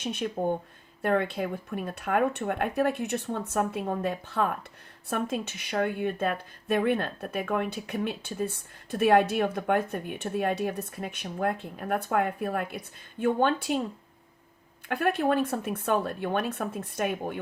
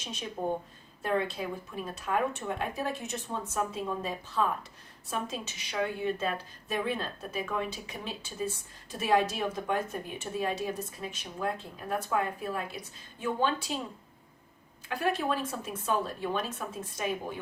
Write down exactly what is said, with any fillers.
relationship, or they're okay with putting a title to it. I feel like you just want something on their part, something to show you that they're in it, that they're going to commit to this, to the idea of the both of you, to the idea of this connection working. And that's why I feel like it's, you're wanting, I feel like you're wanting something solid, you're wanting something stable, you're